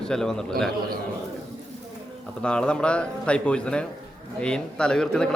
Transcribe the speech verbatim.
ചില വന്നിട്ടുള്ളൂ അല്ലേ? അപ്പോൾ നാളെ നമ്മുടെ തൈപ്പൂജത്തിന് മെയിൻ തല ഉയർത്തി നിൽക്കുന്ന